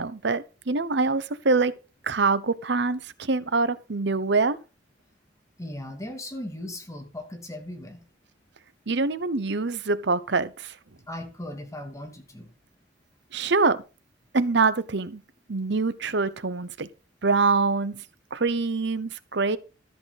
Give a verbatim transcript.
But you know, I also feel like cargo pants came out of nowhere. Yeah, they are so useful, pockets everywhere. You don't even use the pockets. I could if I wanted to. Sure. Another thing, neutral tones like browns, creams, gray.